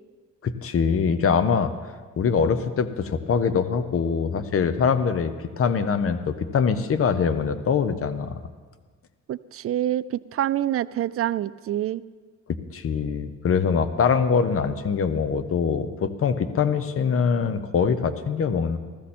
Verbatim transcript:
그치. 이게 아마 우리가 어렸을 때부터 접하기도 하고, 사실 사람들이 비타민 하면 또 비타민 C가 제일 먼저 떠오르잖아. 그치, 비타민의 대장이지. 그치. 그래서 막 다른 거는 안 챙겨 먹어도 보통 비타민 C는 거의 다 챙겨 먹는